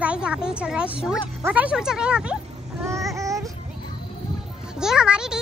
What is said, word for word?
Guys यहाँ पे चल रहा है शूट, बहुत सारे शूट चल रहे हैं यहाँ पे। और ये हमारी टीम